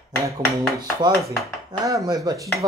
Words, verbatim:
né, como muitos fazem. Ah, mas bati devagar.